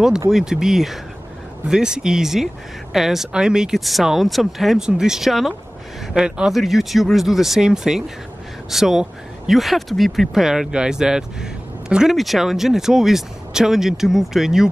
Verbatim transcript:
Not going to be this easy as I make it sound sometimes on this channel, and other YouTubers do the same thing. So you have to be prepared, guys, that it's going to be challenging. It's always challenging to move to a new